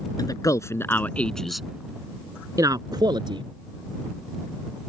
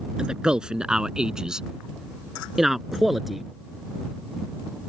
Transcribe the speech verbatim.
and the gulf in our ages, in our quality,